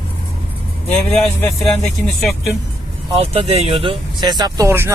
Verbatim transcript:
Debriyaj ve frendekini söktüm. Altta değiyordu. Hesapta orijinal